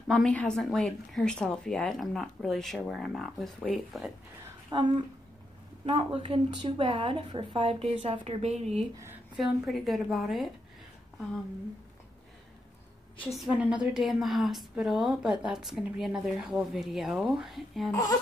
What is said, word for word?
Mommy hasn't weighed herself yet. I'm not really sure where I'm at with weight, but um, not looking too bad for five days after baby. Feeling pretty good about it. Um, just spent another day in the hospital, but that's going to be another whole video. And